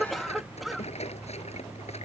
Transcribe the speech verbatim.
(no speech)